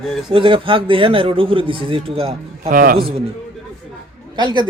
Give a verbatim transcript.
ওই জায়গায় ফাঁক দিয়ে না রোড উপরে দিছে যে একটু বুঝবনি কালকে